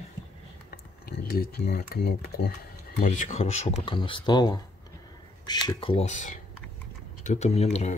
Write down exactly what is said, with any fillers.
Надеть на кнопку. Смотрите, хорошо, как она встала. Вообще класс. Вот это мне нравится.